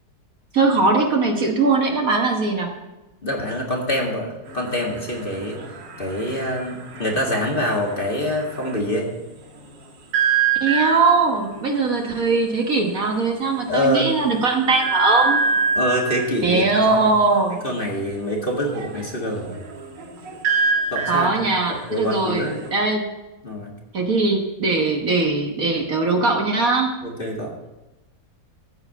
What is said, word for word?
Thơ khó đấy, con này chịu thua đấy, đáp án là gì nào? Đáp án là con tem rồi, con tem ở trên cái cái ờ, người ta dán vào cái phong bì ấy. Eo, bây giờ là thời thế kỷ nào rồi sao mà tôi nghĩ ờ ra được con tem hả ông? ờ Thế kỷ mấy Eo, câu này, mấy câu bất hủ ngày xưa rồi. Cậu chắc là khó nhà. cậu cố Được gắng tí rồi, đấy. đây. Rồi, Thế thì để để để tớ đố cậu nhá. ok cậu.